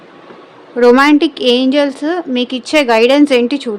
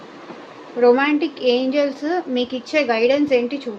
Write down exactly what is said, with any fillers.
Romantic angels మీకు ఇచ్చే guidance ఏంటి చూద్దాం.